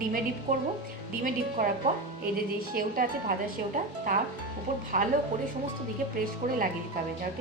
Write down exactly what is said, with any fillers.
ডিমে ডিপ করব। ডিমে ডিপ করার পর এই যে যে সেউটা আছে, ভাজা সেউটা, তার উপর ভালো করে সমস্ত দিকে প্রেস করে লাগিয়ে দিতে হবে, যাতে